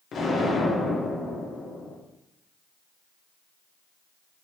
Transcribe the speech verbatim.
(no speech)